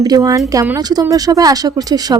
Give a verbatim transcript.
Everyone, কেমন আছো তোমরা সবাই? আশা করছি সবাই